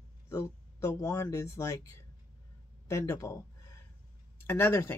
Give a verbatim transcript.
the, the wand is like bendable. Another thing,